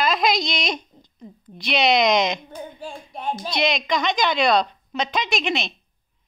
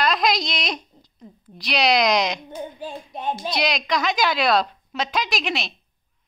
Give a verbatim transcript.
है ये जय जय। कहाँ जा रहे हो आप? मत्था टेकने?